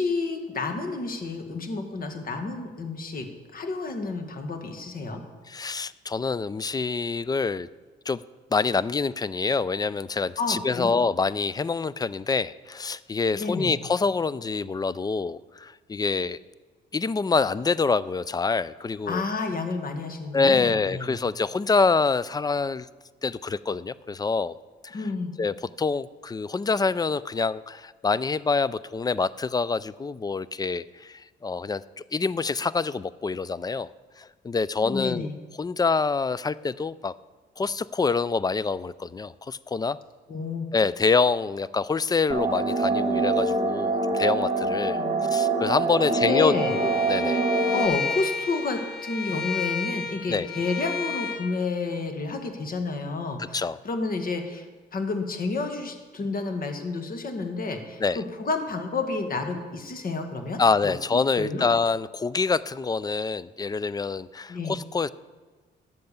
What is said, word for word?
음식 남은 음식, 음식 먹고 나서 남은 음식 활용하는 방법이 있으세요? 저는 음식을 좀 많이 남기는 편이에요. 왜냐하면 제가 이제 아 집에서 그래요? 많이 해 먹는 편인데 이게 손이 네네. 커서 그런지 몰라도 이게 일 인분만 안 되더라고요 잘. 그리고 아 양을 많이 하시는군요. 예. 네. 그래서 이제 혼자 살 때도 그랬거든요. 그래서 이제 음. 보통 그 혼자 살면은 그냥 많이 해 봐야 뭐 동네 마트 가 가지고 뭐 이렇게 어 그냥 좀 일 인분씩 사 가지고 먹고 이러잖아요. 근데 저는 네네. 혼자 살 때도 막 코스트코 이런 거 많이 가고 그랬거든요. 코스트코나 오. 예 대형 약간 홀세일로 많이 다니고 이래 가지고 좀 대형 마트를. 그래서 한 번에 쟁여 근데 네네. 어 코스트코 같은 경우에는 이게 네. 대량으로 구매를 하게 되잖아요. 그쵸. 그러면은 이제 방금 쟁여 주시 둔다는 말씀도 쓰셨는데 그 네. 보관 방법이 나름 있으세요 그러면? 아 네. 그 저는 코스트코는? 일단 고기 같은 거는 예를 들면 네. 코스트코에